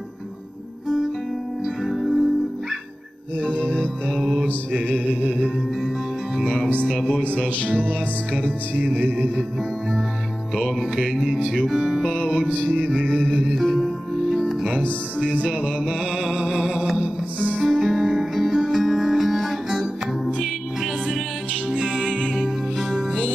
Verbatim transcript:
Эта осень нам с тобой сошла с картины тонкой нитью паутины, нас связала нас.